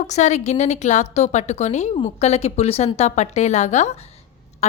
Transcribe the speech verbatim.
ఒకసారి గిన్నెని క్లాత్తో పట్టుకొని ముక్కలకి పులుసంతా పట్టేలాగా